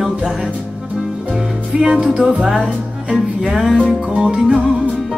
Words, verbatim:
Viens tout au val, elle vient du continent.